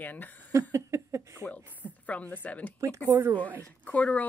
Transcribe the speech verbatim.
and quilts from the seventies. With corduroy. Corduroy.